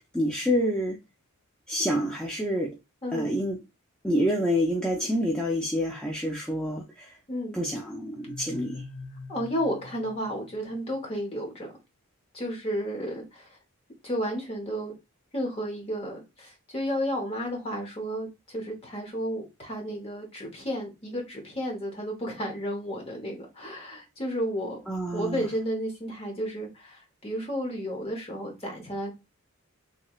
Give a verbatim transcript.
你是想还是呃应你认为应该清理掉一些，还是说不想清理？哦，要我看的话，我觉得他们都可以留着，就是就完全都任何一个，就要要我妈的话说，就是她说她那个纸片一个纸片子她都不敢扔我的那个，就是我、啊、我本身的那心态就是，比如说我旅游的时候攒下来